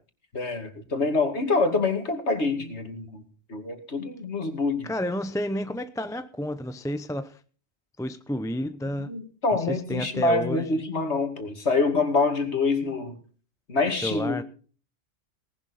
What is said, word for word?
É, eu também não. Então, eu também nunca paguei dinheiro no jogo. É tudo nos bugs. Cara, eu não sei nem como é que tá a minha conta. Não sei se ela foi excluída. Não Então, não sei se tem existe até mais, não hoje existe mais não, pô. Saiu o Gunbound dois no, na no Steam. celular.